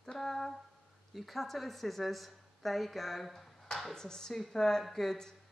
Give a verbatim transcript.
Ta-da! You cut it with scissors, there you go. It's a super good